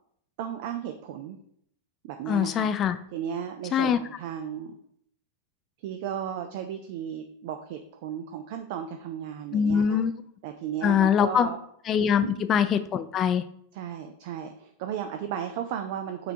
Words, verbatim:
ต้องอ้างเหตุผล แบบเออ นี้ยนใะช่ค่ะ ค่ะ ทีเนี้ยในใช่ส่วนขคอ่งะ ทาง พี่ก็ใช้วิธีบอกเหตุผลของขั้นตอนการทำงาน ออืย่างเงี้ยค่ะ ม แต่ทีเนี้อ่า ยมันก็ เราก็พยายามอธิบายเหตุผลไป ใช่ ๆ ก็พยายามอธิบายให้เขาฟังว่ามันควร